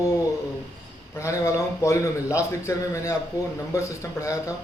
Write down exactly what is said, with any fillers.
पढ़ाने वाला हूँ पॉलिनोमियल। लास्ट लेक्चर में मैंने आपको नंबर सिस्टम पढ़ाया था